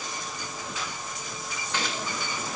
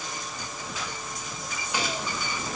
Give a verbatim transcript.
(no speech)